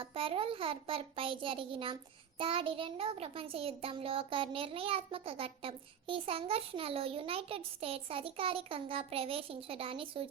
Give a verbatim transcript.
Pearl harbour పై జరిగిన దాడి రెండవ ప్రపంచ యుద్ధంలో ఒక నిర్ణయాత్మక ఘట్టం. ఈ సంఘర్షణలో యునైటెడ్ స్టేట్స్ అధికారికంగా ప్రవేశించడాన్ని సూచించింది.